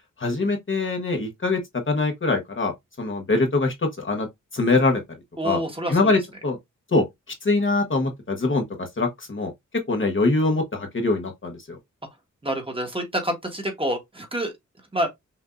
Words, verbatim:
始めてね、いっかげつ経たないくらいから、そのベルトがひとつ穴詰められたりとか、おお、それはす今まごいですね。でちょっとそう、きついなと思ってたズボンとかスラックスも、結構ね、余裕を持って履けるようになったんですよ。あ、なるほどね。そういった形でこう、服まあ